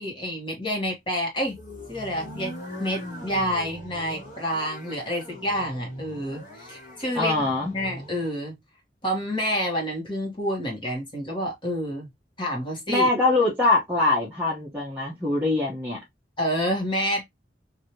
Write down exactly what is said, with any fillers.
ไอ้เม็ดใยในแปรเอ้ยชื่ออะไรอะเม็ดเม็ดใยนายปรางหรืออะไรสักอย่างอ่ะเออชื่ออ๋อเล่นแม่เออเพราะแม่วันนั้นเพิ่งพูดเหมือนกันฉันก็บอกเออถามเขาสิแม่ก็รู้จักหลายพันธุ์จังนะทุเรียนเนี่ยเออแม่